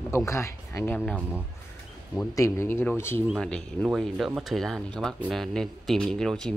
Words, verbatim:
công khai. Anh em nào mà muốn tìm được những cái đôi chim mà để nuôi đỡ mất thời gian thì các bác nên tìm những cái đôi chim